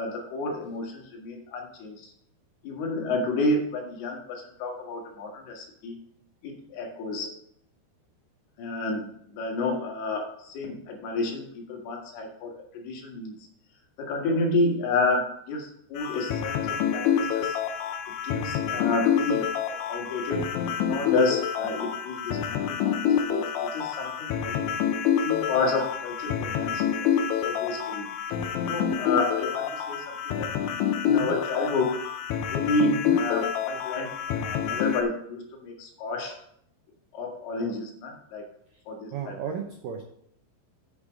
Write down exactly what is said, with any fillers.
uh, the core emotions remain unchanged. Even uh, today, when a young person talk about a modern recipe, it echoes and the no uh, same admiration people once had for traditional meals. The continuity uh, gives food a sense of timelessness. It keeps uh, being outdated, nor does uh, it feel distant, which is something that few parts of culture can achieve so gracefully. You know, uh, I want to say something that in our childhood, maybe uh, my grandmother used to make squash of oranges, na? Like for this Wow, type. orange squash.